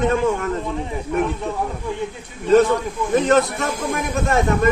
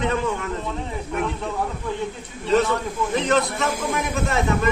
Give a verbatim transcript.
मैं यश को मैंने बताया था।